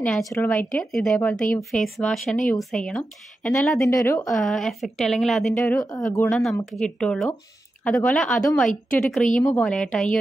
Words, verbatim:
Natural white ഇതേപോലത്തെ ഈ face wash തന്നെ യൂസ് ചെയ്യണം. എന്നാലും അതിൻ്റെ ഒരു എഫക്റ്റ് അല്ലെങ്കിൽ അതിൻ്റെ ഒരു ഗുണം നമുക്ക് കിട്ടുള്ളൂ. അതുപോലെ അതും വൈറ്റ് ഒരു ക്രീം പോലെ കേട്ടോ. ഈ